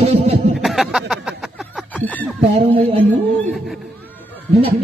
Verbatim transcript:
Parang may ano.